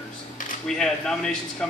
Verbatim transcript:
We had nominations come